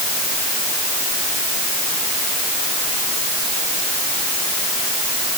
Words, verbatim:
(no speech)